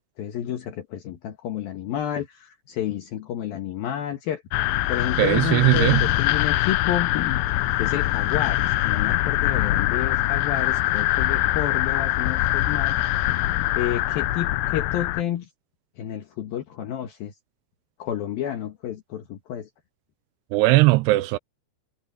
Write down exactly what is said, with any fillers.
Entonces ellos se representan como el animal, se dicen como el animal, ¿cierto? Por Ok, ejemplo, un sí, sí, sí. ejemplo, yo tengo un equipo que es el Jaguares, no me acuerdo de dónde es Jaguares, creo que es de Córdoba, si no estoy mal. Eh, ¿qué tipo, qué tótem en el fútbol conoces? Colombiano, pues, por supuesto. Bueno, personal.